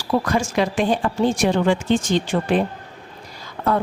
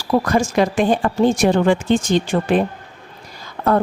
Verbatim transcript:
को खर्च करते हैं अपनी ज़रूरत की चीज़ों पे। और